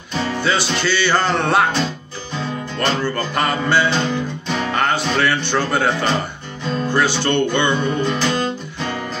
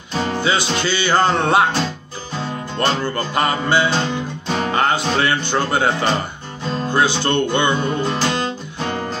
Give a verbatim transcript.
This key unlocked, one room apartment. I was playing trumpet at the Crystal World.